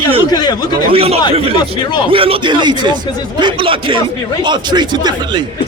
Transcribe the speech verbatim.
Yeah, look at him, look at him. We are not privileged. We are not elated. People like him are treated differently.